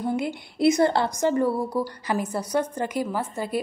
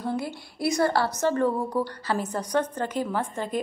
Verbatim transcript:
होंगे। ईश्वर आप सब लोगों को हमेशा स्वस्थ रखे, मस्त रखे।